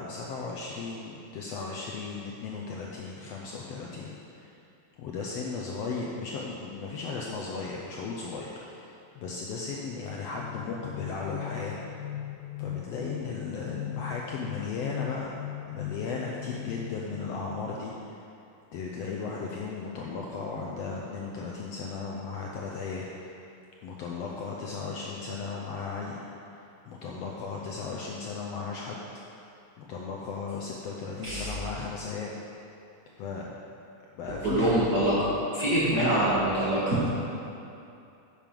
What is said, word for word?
سبعة وعشرين تسعة وعشرين اتنين وتلاتين خمسة وتلاتين، وده سن صغير، مش مفيش حاجه اسمها صغير، مش هقول صغير، بس ده سن يعني حد مقبل على الحياه. فبتلاقي ان المحاكم مليانه بقى، مليانه كتير جدا من الاعمار دي. تلاقي الواحده فيهم مطلقه عندها اتنين وتلاتين سنه ومعاها تلات عيال، مطلقه تسعة وعشرين سنه ومعاها عيل، مطلقه تسعة وعشرين سنه ومعهاش حد، مطلقه ستة وتلاتين سنه ومعاها خمس عيال. فبقى في كلهم مطلقة، في إجماع على المطلقة.